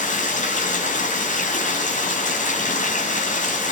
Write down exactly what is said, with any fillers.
(no speech)